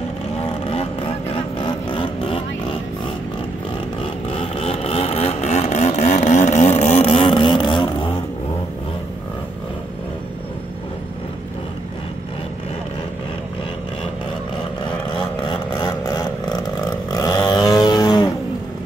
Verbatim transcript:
(no speech)